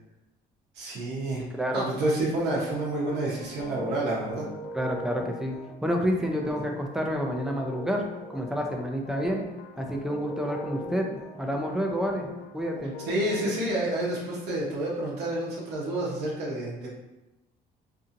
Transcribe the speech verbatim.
Sí, claro, entonces sí fue una, fue una muy buena decisión laboral, la verdad. Claro, claro que sí. Bueno, Cristian, yo tengo que acostarme para mañana madrugar, comenzar la semanita bien. Así que un gusto hablar con usted. Hablamos luego, ¿vale? Cuídate. Sí, sí, sí, ahí, ahí después te, te voy a preguntar algunas otras dudas acerca de, de